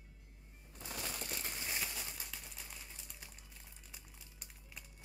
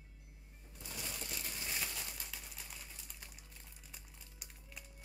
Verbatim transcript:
(no speech)